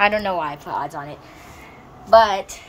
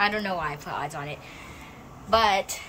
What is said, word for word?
I don't know why I put odds on it. But